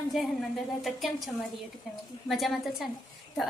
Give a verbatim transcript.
જય હનુમાન દાદા. તો કેમ છો મારી યુટ્યુબ ફેમિલી? મજામાં તો છે ને? તો